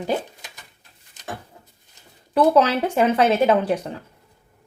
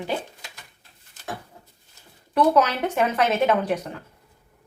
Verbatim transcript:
అంటే two point seven five అయితే down చేస్తున్నాను.